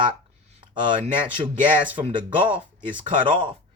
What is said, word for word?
uh, natural gas from the Gulf is cut off,